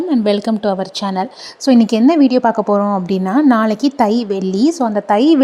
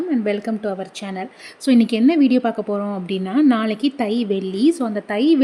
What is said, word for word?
and welcome to our channel. So இன்னைக்கு என்ன video பார்க்க போறோம் அப்படினா நாளைக்கு தை வெள்ளி. ஸோ அந்த தை